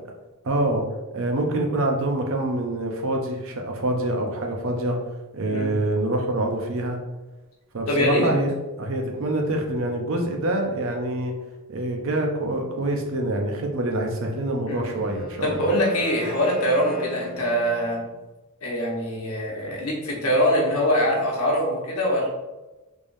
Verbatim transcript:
اه آه، ممكن يكون عندهم مكان من فاضي، شقة فاضية أو حاجة فاضية، مم. آه، نروح ونقعدوا فيها. طب فبصراحة يعني، هي هي تتمنى تخدم يعني الجزء ده يعني. آه، جا كو- كويس لنا يعني، خدمة لنا، هيسهل لنا الموضوع مم. شوية إن شاء طب بقول الله. لك ايه، حوار الطيران وكده، انت يعني آه، ليك في الطيران اللي هو عارف اسعارهم وكده ولا؟